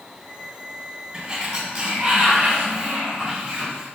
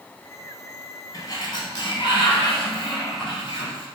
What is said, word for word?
(no speech)